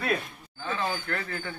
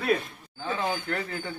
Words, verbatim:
哪让我觉得这